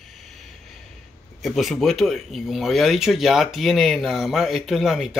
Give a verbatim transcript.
Eh, por supuesto, y como había dicho, ya tiene nada más, esto es la mitad